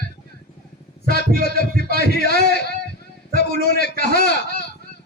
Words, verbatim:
साथियों, जब सिपाही आए तब उन्होंने कहा